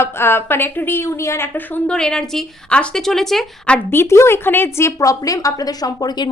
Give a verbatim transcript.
মানে একটা রিইউনিয়ন, একটা সুন্দর এনার্জি আসতে চলেছে। আর দ্বিতীয় এখানে যে প্রবলেম আপনাদের সম্পর্কের